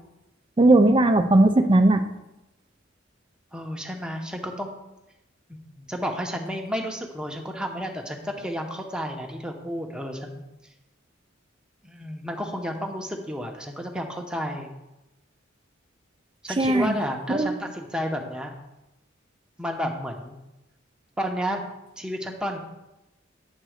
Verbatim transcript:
มันอยู่ไม่นานหรอกความรู้สึกนั้นอ่ะเออใช่ไหมฉันก็ต้องจะบอกให้ฉันไม่ไม่รู้สึกเลยฉันก็ทำไม่ได้แต่ฉันจะพยายามเข้าใจนะที่เธอพูดเออฉันอืมมันก็คงยังต้องรู้สึกอยู่อะแต่ฉันก็จะพยายามเข้าใจฉันใช่คิดว่าเนี่ยถ้าฉันตัดสินใจแบบเนี้ยมันแบบเหมือนตอนเนี้ยชีวิตฉันตอน